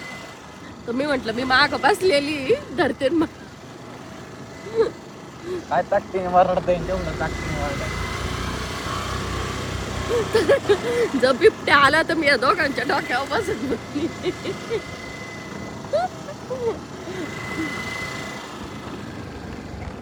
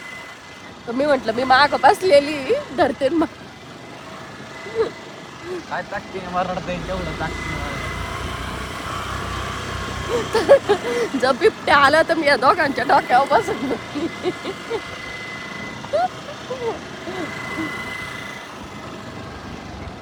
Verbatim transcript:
तर मी म्हटलं मी माग बसलेली धरते मग काय टाकते मरडते एवढं टाकते जर बिबट्या आला तर मी या दोघांच्या डोक्यावर बसत नव्हती.